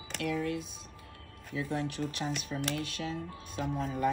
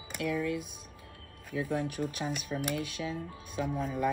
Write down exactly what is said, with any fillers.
Aries, you're going through transformation. Someone like